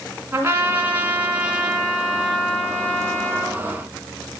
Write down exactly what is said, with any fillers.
(no speech)